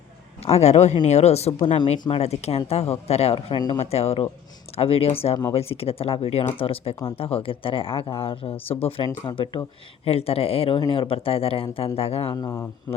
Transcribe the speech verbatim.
ಆಗ ರೋಹಿಣಿಯವರು ಸುಬ್ಬುನ ಮೀಟ್ ಮಾಡೋದಕ್ಕೆ ಅಂತ ಹೋಗ್ತಾರೆ. ಅವ್ರ ಫ್ರೆಂಡು ಮತ್ತು ಅವರು ಆ ವೀಡಿಯೋಸ್ ಮೊಬೈಲ್ ಸಿಕ್ಕಿರುತ್ತಲ್ಲ ಆ ವೀಡಿಯೋನ ತೋರಿಸ್ಬೇಕು ಅಂತ ಹೋಗಿರ್ತಾರೆ. ಆಗ ಅವ್ರ ಸುಬ್ಬು ಫ್ರೆಂಡ್ಸ್ ನೋಡಿಬಿಟ್ಟು ಹೇಳ್ತಾರೆ, ಏ ರೋಹಿಣಿಯವ್ರು ಬರ್ತಾ ಇದ್ದಾರೆ ಅಂತ ಅಂದಾಗ ಅವನು